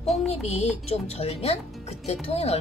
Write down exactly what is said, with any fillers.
뽕잎이 좀 절면 그때 통에 넣을